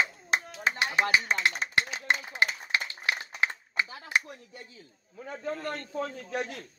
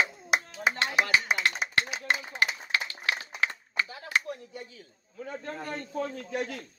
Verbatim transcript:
Abadi nanna. Ndada foni degil. Muna dangan foni degil.